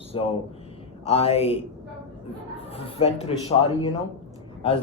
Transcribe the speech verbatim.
So I went to the Shadi, you know,